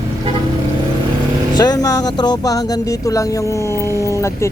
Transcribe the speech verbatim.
So yun mga katropa, hanggang dito lang yung nagtitinda